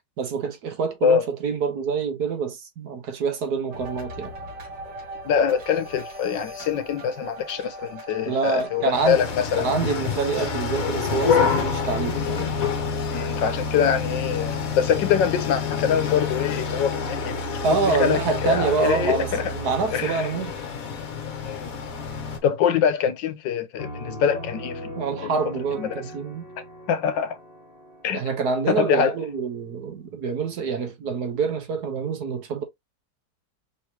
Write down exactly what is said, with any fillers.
بس ما كانش اخواتي كلهم اه شاطرين برضو زي وكده، بس ما كانش بيحصل بينهم مقارنات يعني. لا انا بتكلم في الف... يعني سنك انت مثلا ما عندكش مثلا في في, لا، في كان ولاد عندي خالك كان مثلا. عندي ابن خالي قد بيذاكر، بس هو لسه مش تعليم. مم، فعشان كده يعني ايه، بس اكيد ده كان بيسمع كلامك برضه ايه اللي هو من ناحيه ابن اه الناحية خالك التانية بقى، اه مع نفسه مع نفسه بقى يعني. طب قول لي بقى الكانتين في, في بالنسبه لك كان ايه في اه في الحرب فتره بقى المدرسه؟ بالكانتين. احنا كان عندنا دي حاجه. بيعملوا بيعملوا س- يعني لما كبرنا شوية كانوا بيعملوا سندوتشات